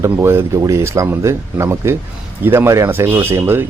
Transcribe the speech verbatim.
போதிக்கக்கூடிய இஸ்லாம் வந்து நமக்கு இதை மாதிரியான செயல்கள் செய்யும்போது